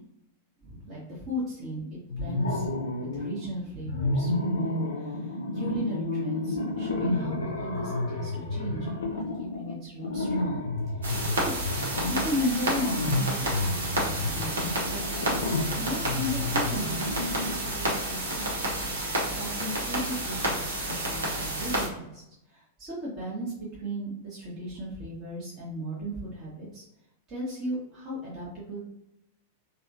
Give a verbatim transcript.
Like the food scene, it blends with regional flavors and culinary trends, showing how authenticity is to change while keeping its roots strong. Have you enjoyed our conversation? Yes, and we'll continue because this is really about the creative dishes that are daily tastes. So, the balance between these traditional flavors and modern food habits tells you how adaptable